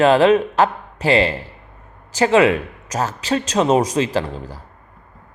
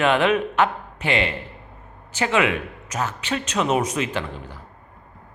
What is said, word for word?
자들 앞에 책을 쫙 펼쳐 놓을 수 있다는 겁니다.